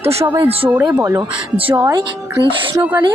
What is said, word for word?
তো সবাই জোরে বলো জয় কৃষ্ণকালী